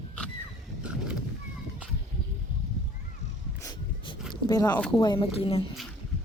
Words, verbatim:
เวลาเอาคุ้ยมากินนะ